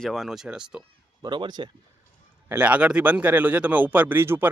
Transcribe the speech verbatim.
જવાનો છે રસ્તો, બરોબર છે? એટલે આગળથી બંધ કરેલો છે, તમે ઉપર બ્રિજ ઉપર